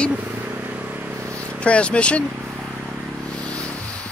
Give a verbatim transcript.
transmission.